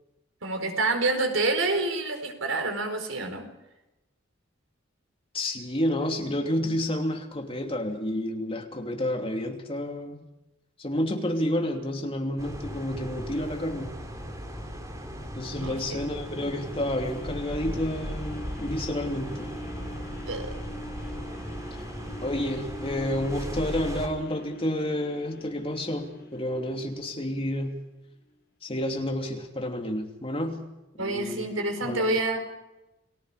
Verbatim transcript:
Como que estaban viendo tele y les dispararon, algo así, ¿o no? Sí, no, sí creo que utilizar una escopeta y la escopeta revienta. Son muchos perdigones, entonces normalmente como que mutila la carne. Entonces la Ok. escena creo que estaba bien cargadita visceralmente. Oye, eh, un gusto haber hablado un ratito de esto que pasó, pero necesito seguir, seguir haciendo cositas para mañana. Bueno, Oye, sí, interesante. Voy bueno, a